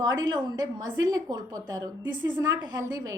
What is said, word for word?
బాడీలో ఉండే మజిల్ని కోల్పోతారు. This is not healthy weight.